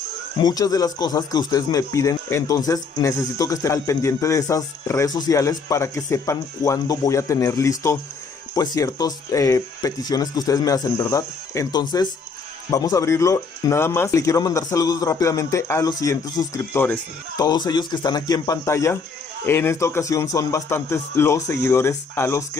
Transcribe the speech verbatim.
muchas de las cosas que ustedes me piden. Entonces necesito que estén al pendiente de esas redes sociales para que sepan cuándo voy a tener listo pues ciertas eh, peticiones que ustedes me hacen, ¿verdad? Entonces vamos a abrirlo. Nada más le quiero mandar saludos rápidamente a los siguientes suscriptores, todos ellos que están aquí en pantalla. En esta ocasión son bastantes los seguidores a los que